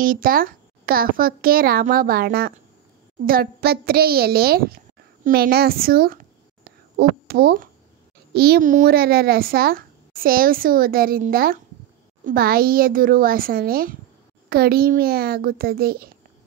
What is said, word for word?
ಶೀತ ಕಫಕ್ಕೆ ರಾಮಬಾಣ. ದೊಡ್ಡಪತ್ರೆ ಎಲೆ, ಮೆಣಸು, ಉಪ್ಪು ಈ ಮೂರರ ರಸ ಸೇವಿಸುವುದರಿಂದ ಬಾಯಿಯ ದುರ್ವಾಸನೆ ಕಡಿಮೆಯಾಗುತ್ತದೆ.